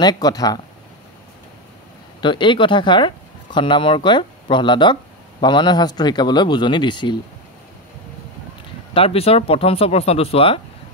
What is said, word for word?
অনেক কথা তো এই কথাষাৰ খন্নামৰকই প্ৰহ্লাদক বামানয় শাস্ত্ৰ শিকাবলৈ বুজনি দিছিল তাৰ পিছৰ প্ৰথম প্ৰশ্নটো চোৱা